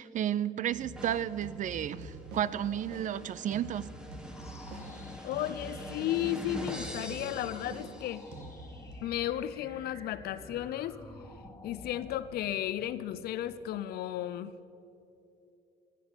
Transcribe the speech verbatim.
El precio está desde cuatro mil ochocientos. Oye, sí, sí me gustaría. La verdad es que me urgen unas vacaciones y siento que ir en crucero es como